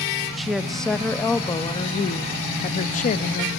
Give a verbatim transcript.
She had set her elbow on her knee and her chin in her